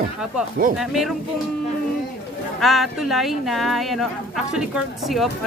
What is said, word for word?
Opo. Wow. Na, mayroon pong uh, tulay na, ano, actually courtesy of